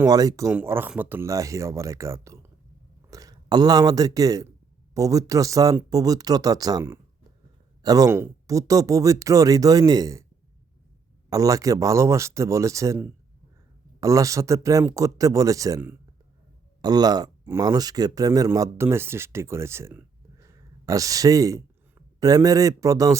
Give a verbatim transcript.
আলাইকুম রহমতুল্লাহি ওয়া বারাকাতুহু। আল্লাহ আমাদেরকে পবিত্র চান, পবিত্রতা চান এবং পুত পবিত্র হৃদয় নিয়ে আল্লাহকে ভালোবাসতে বলেছেন, আল্লাহর সাথে প্রেম করতে বলেছেন। আল্লাহ মানুষকে প্রেমের মাধ্যমে সৃষ্টি করেছেন, আর সেই প্রেমের এই প্রধান